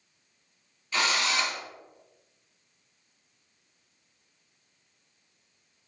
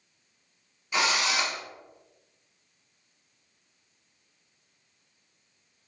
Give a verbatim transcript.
(no speech)